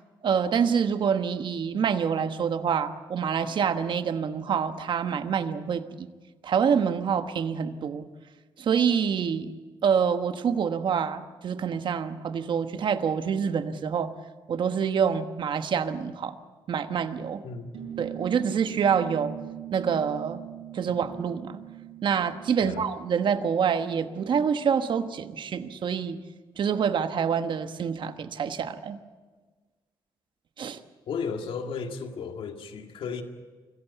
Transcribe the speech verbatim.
呃，但是如果你以漫游来说的话，我马来西亚的那个门号，它买漫游会比台湾的门号便宜很多。所以，呃，我出国的话，就是可能像好比说我去泰国、我去日本的时候，我都是用马来西亚的门号买漫游。嗯，对，我就只是需要有那个就是网路嘛。那基本上人在国外也不太会需要收简讯，所以就是会把台湾的 SIM 卡给拆下来。我有时候会出国，会去刻意